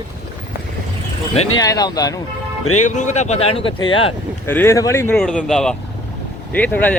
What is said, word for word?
ਨਹੀਂ ਨਹੀਂ ਆਏ ਤਾਂ ਹੁੰਦਾ ਇਹਨੂੰ ਬ੍ਰੇਕ ਬਰੂਕ ਤਾਂ ਪਤਾ ਇਹਨੂੰ ਕਿੱਥੇ ਆ ਰੇਸ ਵਾਲੀ ਮਰੋੜ ਦਿੰਦਾ ਵਾ ਇਹ ਥੋੜਾ ਜਿਹਾ